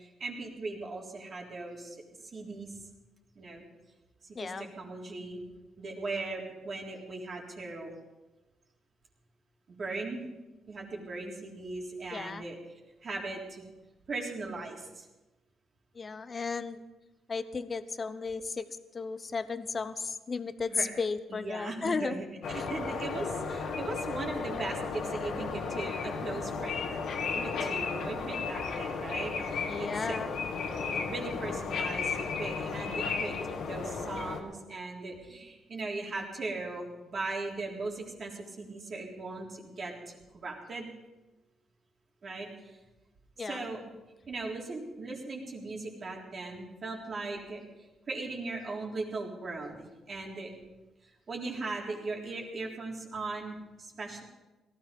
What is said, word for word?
M P three will also have those C Ds, you know, C Ds Yeah. technology that where when it, we had to burn, we had to burn C Ds Yeah. and have it personalized. Yeah, and I think it's only six to seven songs, limited Per, space for that. yeah, it was it was one of the best gifts that you can give to a close friend, even to boyfriend back then, right? It's uh, Yeah. really personalized. You could and you put those songs, and you know you have to buy the most expensive C D so it won't get corrupted, right? Yeah. So, you know, listen, listening to music back then felt like creating your own little world. And when you had your ear, earphones on, especially